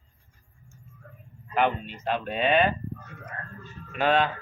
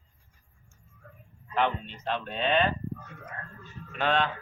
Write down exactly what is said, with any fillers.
சாப்பிடு நீ சாப்பிடு என்னதா